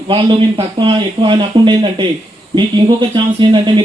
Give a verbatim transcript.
వాళ్ళు మేము తక్కువ ఎక్కువ అని అప్పుడు ఏంటంటే మీకు ఇంకొక ఛాన్స్ ఏంటంటే